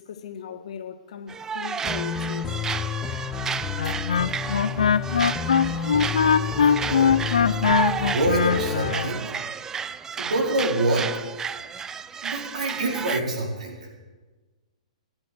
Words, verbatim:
discussing how we wrote complete. Don't know what, but I did write something.